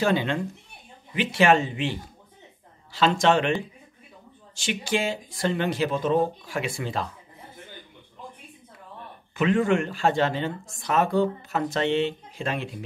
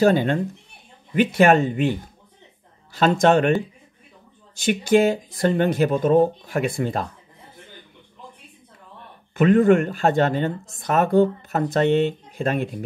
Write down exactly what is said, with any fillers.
시간에는 위태할 위 한자어를 쉽게 설명해 보도록 하겠습니다. 분류를 하자면 사 급 한자에 해당이 됩니다.